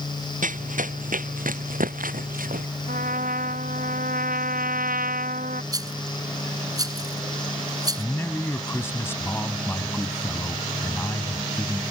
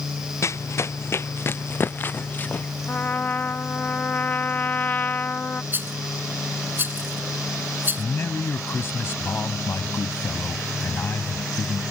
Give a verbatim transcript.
Merry your Christmas, Bob, my good fellow, and I have driven